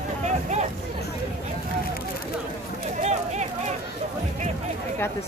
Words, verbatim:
I got this